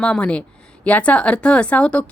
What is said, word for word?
म्हणे. याचा अर्थ असा होतो